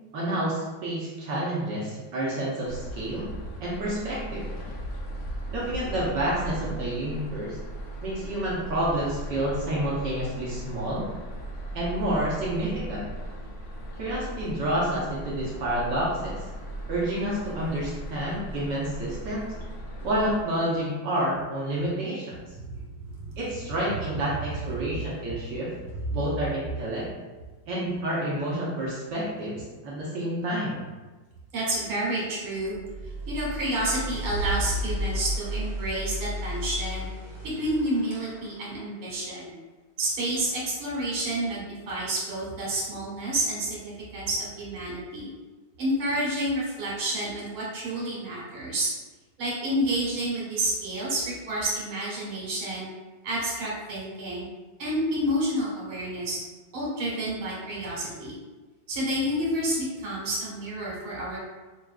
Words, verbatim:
on how space challenges our sense of scale and perspective. Looking at the vastness of the universe makes human problems feel simultaneously small and more significant. Curiosity draws us into these paradoxes, urging us to understand immense systems while acknowledging our own limitations. It's striking that exploration can shift both our intellect and our emotional perspectives at the same time. That's very true. You know, curiosity allows humans to embrace the tension between humility and ambition. Space exploration magnifies both the smallness and significance of humanity, encouraging reflection on what truly matters. Like engaging with these scales requires imagination, abstract thinking, and emotional awareness, all driven by curiosity. So the universe becomes a mirror for our